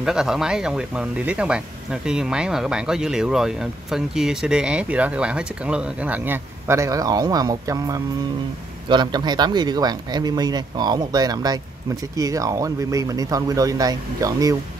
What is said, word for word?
rất là thoải mái trong việc mà delete các bạn. Khi máy mà các bạn có dữ liệu rồi, phân chia xê đê ép gì đó thì các bạn hết sức cẩn thận cẩn thận nha. Và đây là cái ổ mà một trăm gọi là một trăm hai mươi tám gi bi đi các bạn, en vê em e đây, còn ổ một T nằm đây. Mình sẽ chia cái ổ en vê em e mình Intel Windows trên đây, mình chọn new.